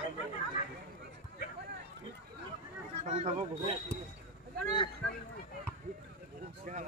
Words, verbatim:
Sama-sama, Bu.